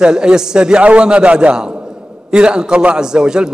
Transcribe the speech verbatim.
الآية السابعة وما بعدها إلى أن قال الله عز وجل